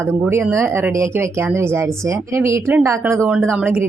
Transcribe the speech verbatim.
അതും കൂടി ഒന്ന് റെഡിയാക്കി വെക്കാമെന്ന് വിചാരിച്ച്. പിന്നെ വീട്ടിലുണ്ടാക്കുന്നത് കൊണ്ട് നമ്മൾ ഗ്രിൽ